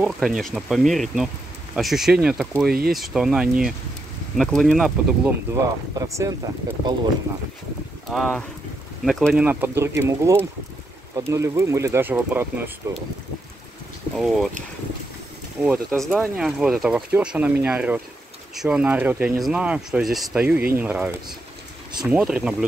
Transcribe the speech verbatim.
Конечно, померить, но ощущение такое есть, что она не наклонена под углом два процента, как положено, а наклонена под другим углом, под нулевым или даже в обратную сторону. Вот. Вот это здание, вот это вахтерша на меня орет. Что она орет, я не знаю, что я здесь стою, ей не нравится. Смотрит, наблюдает.